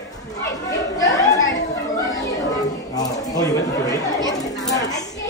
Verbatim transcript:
Oh, oh, you went to Korea?